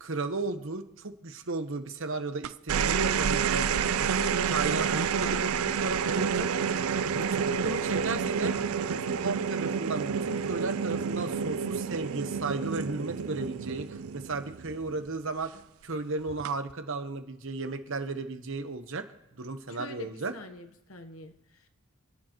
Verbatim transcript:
kralı olduğu, çok güçlü olduğu bir senaryoda istediğini kaynak çekerse de halk tarafından, bütün köyler tarafından sonsuz sevgi, saygı ve hürmet görebileceği, mesela bir köye uğradığı zaman köylerin ona harika davranabileceği, yemekler verebileceği olacak. Durum senaryo olacak. Şöyle bir saniye, bir saniye.